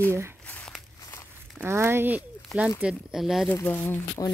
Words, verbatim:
Here I planted a lot of uh,